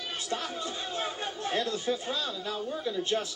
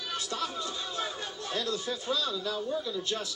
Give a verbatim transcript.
Stopped. End of the fifth round, and now we're going to just